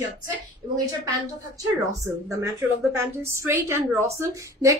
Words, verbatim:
হচ্ছে এবং এটার প্যান্টটা থাকছে raw silk. The material of the pant is straight and raw silk. Neck